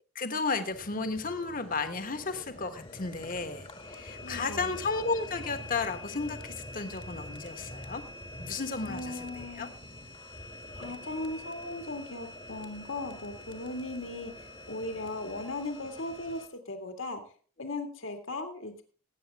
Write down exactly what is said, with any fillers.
그동안 이제 부모님 선물을 많이 하셨을 것 같은데 가장 네. 성공적이었다라고 생각했었던 적은 언제였어요? 무슨 선물 하셨을 어 때예요? 가장 성공적이었던 거 뭐 부모님이 오히려 원하는 걸 사 드렸을 때보다 그냥 제가 이제